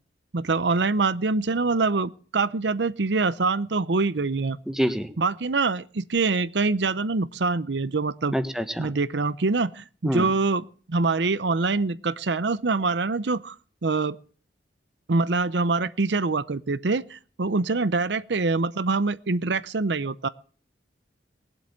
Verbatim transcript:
मतलब ऑनलाइन माध्यम से ना मतलब काफ़ी ज़्यादा चीज़ें आसान तो हो ही गई हैं। जी, जी। बाकी ना इसके कई ज़्यादा ना नुकसान भी है जो मतलब अच्छा, अच्छा। मैं देख रहा हूँ कि ना जो हुँ। हमारी ऑनलाइन कक्षा है ना उसमें हमारा ना जो अ, मतलब जो हमारा टीचर हुआ करते थे, तो उनसे ना डायरेक्ट अ, मतलब हम इंटरेक्शन नहीं होता।